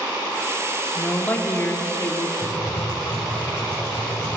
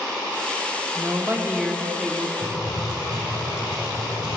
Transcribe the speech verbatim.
No, my dear, it was